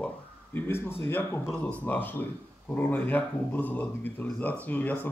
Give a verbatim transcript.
I mi smo se jako brzo snašli, korona je jako ubrzala digitalizaciju, ja sam